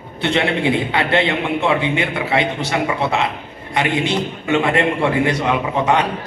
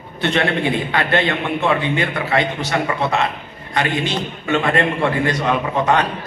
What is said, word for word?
Tujuannya begini, ada yang mengkoordinir terkait urusan perkotaan. Hari ini belum ada yang mengkoordinir soal perkotaan.